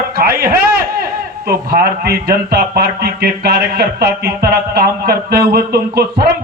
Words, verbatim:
खाई है तो भारतीय जनता पार्टी के कार्यकर्ता की तरह काम करते हुए तुमको शर्म